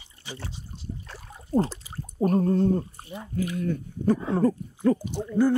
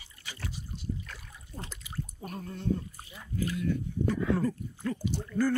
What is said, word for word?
Oh, oh no no no no no no no no no.